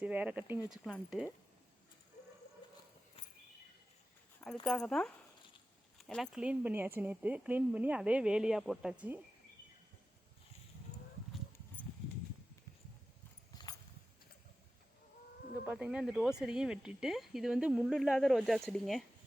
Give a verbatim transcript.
இது வேறு கட்டிங் வச்சுக்கலான்ட்டு. அதுக்காக தான் எல்லாம் க்ளீன் பண்ணியாச்சு. நேற்று க்ளீன் பண்ணி அதே வேலியாக போட்டாச்சு. இங்கே பார்த்திங்கன்னா இந்த ரோஸ் செடியும் வெட்டிட்டு, இது வந்து முள் இல்லாத ரோஜா செடிங்க.